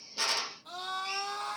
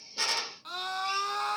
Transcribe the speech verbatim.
(no speech)